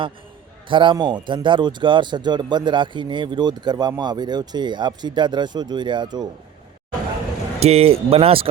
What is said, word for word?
થરામાં ધંધા રોજગાર સજ્જડ બંધ રાખીને વિરોધ કરવામાં આવી રહ્યો છે। આપ સીધા દ્રશ્યો જોઈ રહ્યા છો કે બનાસકાંઠા